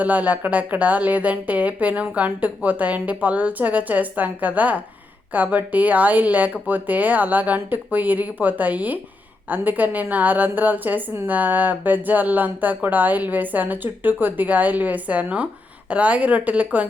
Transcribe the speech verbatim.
అక్కడక్కడ, లేదంటే పెనంకు అంటుకుపోతాయండి. పల్చగా చేస్తాం కదా, కాబట్టి ఆయిల్ లేకపోతే అలాగ అంటుకుపోయి ఇరిగిపోతాయి. అందుకని నేను ఆ రంధ్రాలు చేసిన బెజ్జాలంతా కూడా ఆయిల్ వేసాను, చుట్టూ కొద్దిగా ఆయిల్ వేసాను. రాగి రొట్టెలకు కొంచెం